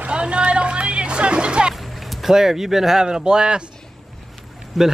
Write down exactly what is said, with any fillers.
Oh no, I don't want to get shark attack. Claire, have you been having a blast?